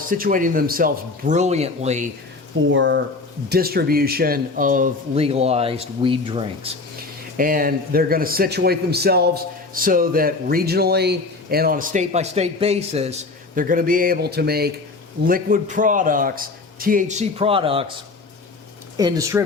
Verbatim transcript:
situating themselves brilliantly for distribution of legalized weed drinks. And they're going to situate themselves so that regionally and on a state-by-state basis, they're going to be able to make liquid products, T H C products, and distribute